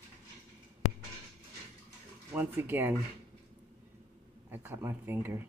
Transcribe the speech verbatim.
Once again, I cut my finger.